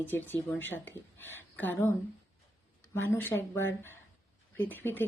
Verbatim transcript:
নিজের জীবন সাথী। কারণ মানুষ একবার পৃথিবী থেকে